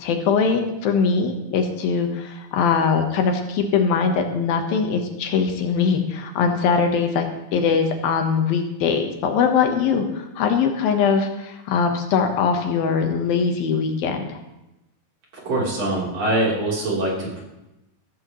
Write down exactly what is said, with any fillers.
takeaway for me is to uh, kind of keep in mind that nothing is chasing me on Saturdays like it is on weekdays. But what about you? How do you kind of uh, start off your lazy weekend? Of course, um, I also like to